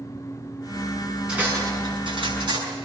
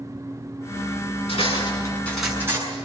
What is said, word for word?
(no speech)